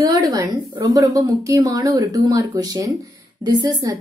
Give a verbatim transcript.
Third one, ரொம்ப ரொம்ப முக்கியமான ஒரு two mark question. This is nothing